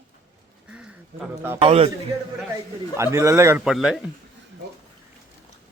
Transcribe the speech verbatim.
अनिलला गण पडलाय